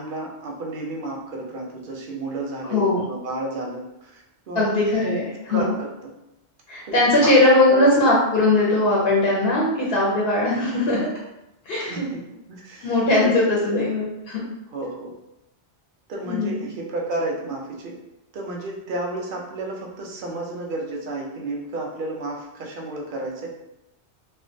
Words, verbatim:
त्यांना आपण नेहमी माफ करत राहतो. जशी मुलं झाली किंवा हो. बाळ झालं किंवा अगदी खरं आहे. हो. कर करतं. तर त्यांचा चेहरा आपण बघूनच माफ करून देतो आपण त्यांना, की जाऊ दे बाळा. मोठ्यांचं तसं तर नाही होत. हो, हो. तर म्हणजे हं. हे प्रकार आहेत माफीचे. तर म्हणजे त्यावेळेस आपल्याला फक्त समजणं गरजेचं आहे, की नेमकं आपल्याला माफ कशामुळं करायचंय?